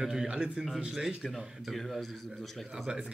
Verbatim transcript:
Natürlich alle Zinsen also, schlecht. Genau, die Höhe sind so schlecht. Aber es